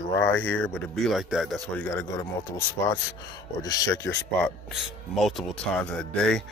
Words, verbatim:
dry here, but it be like that. That's why you got to go to multiple spots, or just check your spots multiple times in a day.